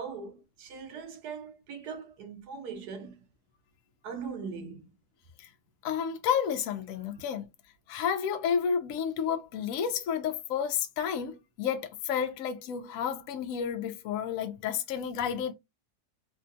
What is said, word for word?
how children can pick up information unknowingly. Um, tell me something, okay? Have you ever been to a place for the first time, yet felt like you have been here before, like destiny guided?